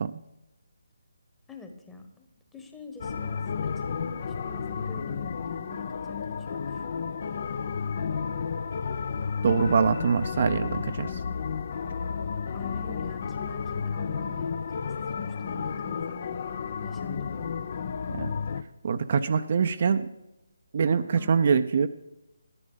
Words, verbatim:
falan. Evet ya. Düşününce şimdi aslında iki bin yirmi beş olmasını göremiyorum. Hakikaten kaçıyormuş. Doğru bağlantın varsa her yerde kaçarsın. Aynen öyle yani. Kimden kimden olmaya bakarız. Sonuçta yaşamda bu. Evet. Bu arada kaçmak demişken benim kaçmam gerekiyor.